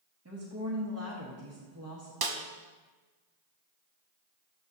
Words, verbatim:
It was born in the latter with use of philosophy.